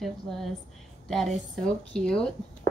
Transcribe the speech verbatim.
That is so cute.